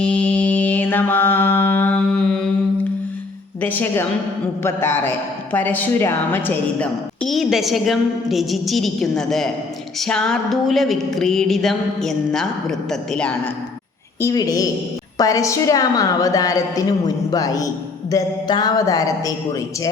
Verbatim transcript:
നമഃ. ദശകം മുപ്പത്താറ്. പരശുരാമചരിതം. ഈ ദശകം രചിച്ചിരിക്കുന്നത് ശാർദൂല വിക്രീഡിതം എന്ന വൃത്തത്തിലാണ്. ഇവിടെ പരശുരാമ അവതാരത്തിനു മുൻപായി ദത്താവതാരത്തെക്കുറിച്ച്